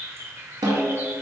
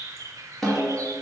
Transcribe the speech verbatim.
(no speech)